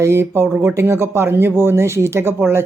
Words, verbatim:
ഈ powder coating ഒക്കെ പറഞ്ഞു പോകുന്നത് ഷീറ്റൊക്കെ പൊള്ള